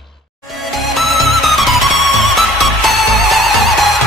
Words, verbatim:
(no speech)